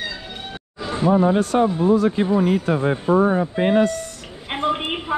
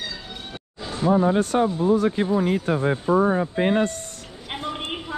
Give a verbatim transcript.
Mano, olha essa blusa que bonita, velho. Por apenas